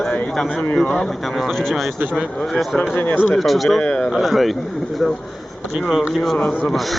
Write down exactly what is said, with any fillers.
Witamy, miło, witamy, Stocznicima jesteśmy. Ja wprawdzie nie z T V gry, ale hej. Dzięki, miło nas zobaczyć.